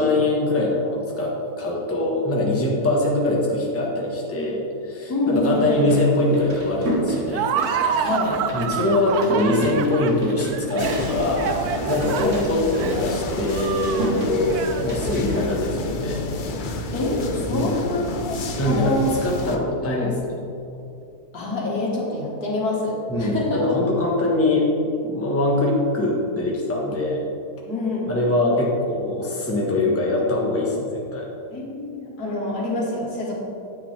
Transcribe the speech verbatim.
まんえんくらいのものを使う買うとなんか にじゅっパーセント ぐらいつく日があったりして、なんか簡単ににせんポイントぐらいとかあるんですよね。それをなんかこうにせんポイントにして使うとか、なんかポイントを出して、もうすぐになくなってくるんで。なんで使ったらもったいないですね。あ、えー、ちょっとやってみます。うん、なんか本当簡単にワンクリックでできたんで、うん、あれは結構おすすめというかやった方がいいですね、絶対。え、あの、ありますよ、世俗